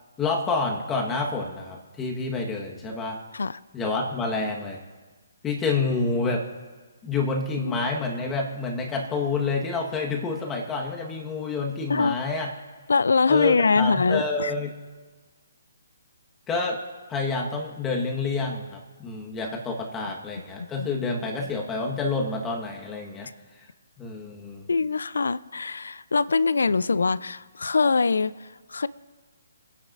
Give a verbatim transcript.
รอบก่อนก่อนหน้าฝนนะครับ ที่พี่ไปเดินใช่ปะค่ะอย่าวัดแมลงเลยพี่เจองูแบบอยู่บนกิ่งไม้เหมือนในแบบเหมือนในการ์ตูนเลยที่เราเคยดูสมัยก่อนที่มันจะมีงูอยู่บนกิ่งอ่าไม้อะแล้วแล้วเออทำยังไงแบบนั้นคะเลยก็พยายามต้องเดินเลี่ยงๆครับอืมอย่ากระตกกระตากอะไรอย่างเงี้ยก็คือเดินไปก็เสียวไปว่ามันจะหล่นมาตอนไหนอะไรอย่างเงี้ยเออจริงค่ะเราเป็นยังไงรู้สึกว่าเคยเคย